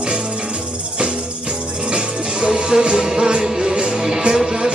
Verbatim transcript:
So simple-minded, you can't